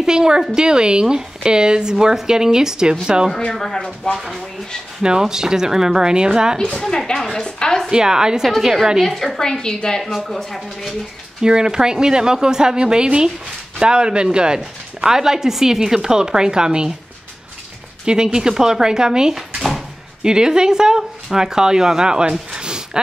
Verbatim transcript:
Anything worth doing is worth getting used to. So. I don't remember how to walk on leash. No, she doesn't remember any of that. You can come back down with us. I was, yeah, I just have to get ready. I was or prank you that Mocha was having a baby. You were gonna prank me that Mocha was having a baby? That would have been good. I'd like to see if you could pull a prank on me. Do you think you could pull a prank on me? You do think so? I call you on that one.